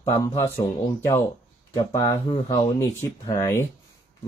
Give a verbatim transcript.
ปั๊มพระสงฆ์องค์เจ้าจะปาฮื้อเฮานี่ชิบหาย